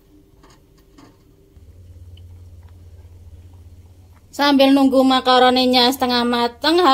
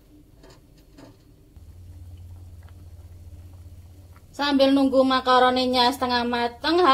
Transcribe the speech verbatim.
Sambil nunggu makaroninya setengah mateng,